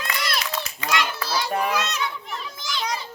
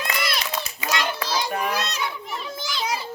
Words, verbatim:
आता